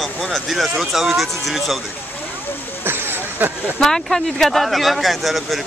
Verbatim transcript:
მქონა დილას რო წავიკეცი ძლივს ავდექი. მანქანით გადადგება. მანქანით არაფერი